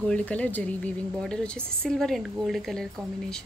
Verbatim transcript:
Gold colour zari weaving, border వచ్చేసి silver and gold colour combination.